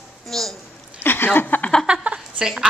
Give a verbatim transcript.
Me. No. Say